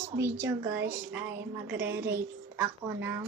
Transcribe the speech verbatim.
This video guys ay magre-rate ako ng